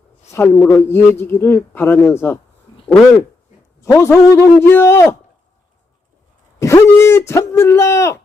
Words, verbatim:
삶으로 이어지기를 바라면서 오늘 조성우 동지여 편히 잠들라.